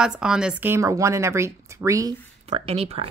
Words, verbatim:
on this game are one in every three for any prize.